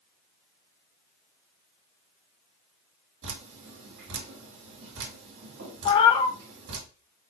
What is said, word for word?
(no speech)